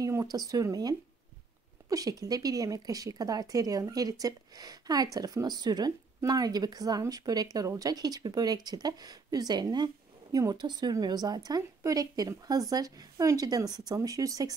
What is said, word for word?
yumurta sürmeyin. Bu şekilde bir yemek kaşığı kadar tereyağını eritip her tarafına sürün. Nar gibi kızarmış börekler olacak. Hiçbir börekçi de üzerine yumurta sürmüyor zaten. Böreklerim hazır. Önceden ısıtılmış yüz seksen